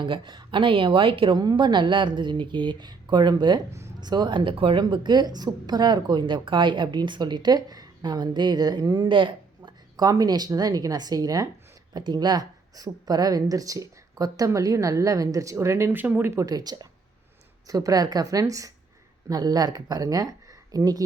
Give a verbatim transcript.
ஆனால் என் வாய்க்கு ரொம்ப நல்லா இருந்தது இன்றைக்கி குழம்பு. ஸோ அந்த குழம்புக்கு சூப்பராக இருக்கும் இந்த காய் அப்படின்னு சொல்லிவிட்டு நான் வந்து இதை இந்த காம்பினேஷன் தான் இன்றைக்கி நான் செய்கிறேன். பார்த்திங்களா, சூப்பராக வெந்துருச்சு. கொத்தமல்லியும் நல்லா வெந்துருச்சு. ஒரு ரெண்டு நிமிஷம் மூடி போட்டு வச்சேன். சூப்பராக இருக்கா ஃப்ரெண்ட்ஸ்? நல்லா இருக்குது பாருங்கள். இன்றைக்கி